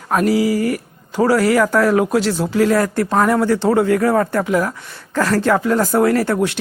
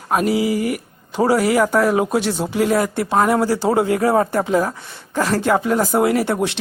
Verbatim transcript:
आणि थोडं हे आता लोक जे झोपलेले आहेत ते पाहण्यामध्ये थोडं वेगळं वाटते आपल्याला, कारण की आपल्याला सवय नाही त्या गोष्टी